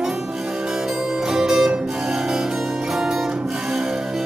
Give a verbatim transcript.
(no speech)